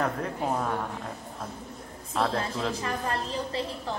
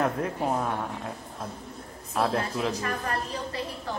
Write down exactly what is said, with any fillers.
a ver com a, a, a abertura do... A gente avalia o território.